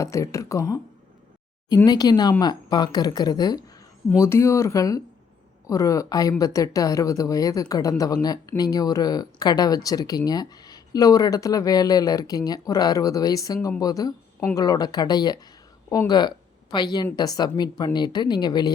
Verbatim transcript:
பார்த்துட்ருக்கோம். இன்றைக்கி நாம் பார்க்க இருக்கிறது முதியோர்கள் ஒரு ஐம்பத்தெட்டு அறுபது வயது கடந்தவங்க. நீங்கள் ஒரு கடை வச்சுருக்கீங்க, இல்லை ஒரு இடத்துல வேலையில் இருக்கீங்க. ஒரு அறுபது வயசுங்கும்போது உங்களோட கடையை உங்கள் பையன்கிட்ட சப்மிட் பண்ணிவிட்டு நீங்கள் வெளியே